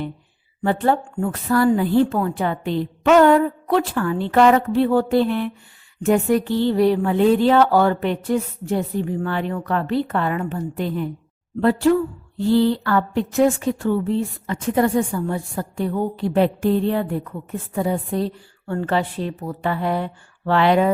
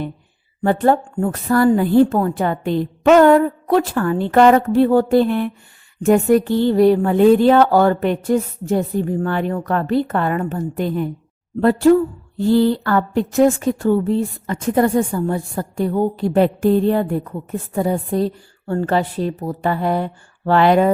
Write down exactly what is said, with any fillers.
मतलब नुकसान नहीं पहुंचाते, पर कुछ हानिकारक भी होते हैं, जैसे कि वे मलेरिया और पेचिस जैसी बीमारियों का भी कारण बनते हैं। बच्चों, ये आप पिक्चर्स के थ्रू भी अच्छी तरह से समझ सकते हो कि बैक्टीरिया देखो किस तरह से उनका शेप होता है, वायरस